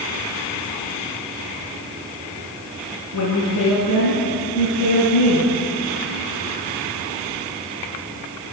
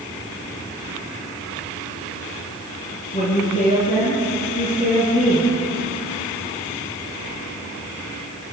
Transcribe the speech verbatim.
When you fail them, you fail me.